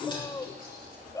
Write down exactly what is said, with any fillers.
(no speech)